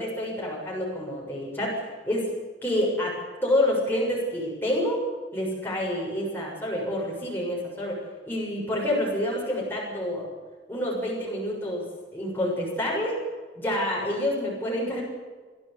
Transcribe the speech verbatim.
estoy trabajando como de chat, es que a todos los clientes que tengo les cae esa survey o reciben esa survey. Y, por ejemplo, si digamos que me tardo unos veinte minutos en contestarle, ya ellos me pueden